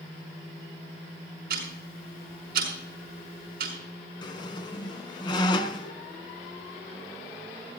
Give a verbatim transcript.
(no speech)